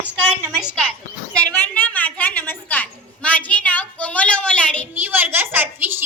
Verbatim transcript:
नमस्कार नमस्कार सर्वांना माझा नमस्कार. माझे नाव कोमल ओलाडे. मी वर्ग सातवी